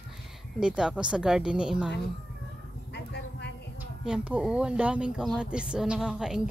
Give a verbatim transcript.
Dito ako sa garden ni Imang. Yan po, oh, ang daming kamatis. Oh, nakaka-enjoy.